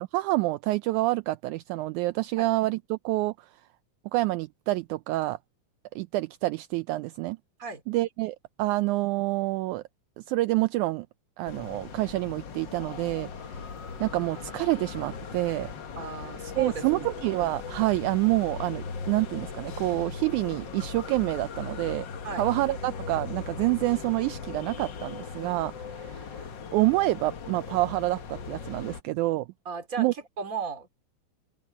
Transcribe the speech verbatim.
母も体調が悪かったりしたので、私はい。が割とこう、岡山に行ったりとか、行ったり来たりしていたんですね。はい。で、あのーそれでもちろん、あの会社にも行っていたので、なんかもう疲れてしまって、ああ、そうで、そのですね。時は、はい、あの、もう、あの、なんていうんですかね、こう、日々に一生懸命だったので、はい。パワハラだとか、なんか全然その意識がなかったんですが、思えば、まあ、パワハラだったってやつなんですけど、あー、じゃあもう結構も